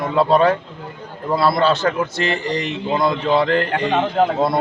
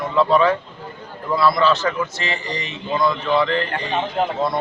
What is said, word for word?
উল্লাপাড়ায় এবং আমরা আশা করছি এই গণজোয়ারে এই গণ